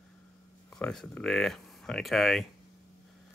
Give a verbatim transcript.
Closer to there. Okay.